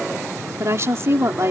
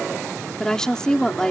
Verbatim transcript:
But I shall see what life